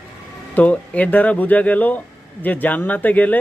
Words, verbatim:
তো এর দ্বারা বোঝা গেল যে জান্নাতে গেলে